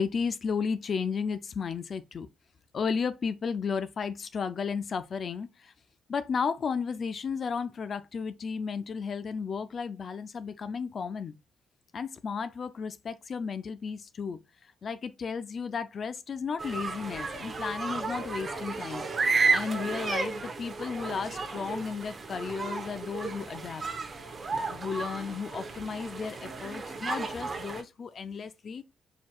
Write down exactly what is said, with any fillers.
Society is slowly changing its mindset too. Earlier, people glorified struggle and suffering, but now conversations around productivity, mental health, and work life balance are becoming common. And smart work respects your mental peace too. Like it tells you that rest is not laziness and planning is not wasting time. And in real life, the people who last strong in their careers are those who adapt, who learn, who optimize their efforts, not just those who endlessly